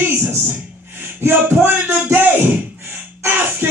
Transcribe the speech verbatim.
Jesus. He appointed a day asking